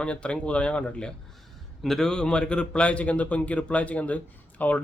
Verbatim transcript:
ഞാൻ അത്രയും കൂടുതൽ ഞാൻ കണ്ടിട്ടില്ല. എന്നിട്ട് ഇവന്മാർക്ക് റിപ്ലൈ അയച്ചേക്കുന്നത്, ഇപ്പോൾ എനിക്ക് റിപ്ലൈ അയച്ചേക്കുന്നത് അവളുടെ